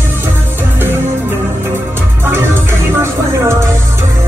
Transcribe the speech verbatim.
(no speech)